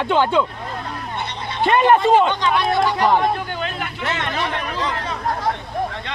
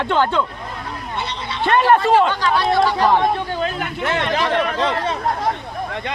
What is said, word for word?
Aduh, aduh. Kela semua.